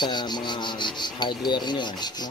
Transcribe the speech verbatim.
sa mga hardware nyo. No?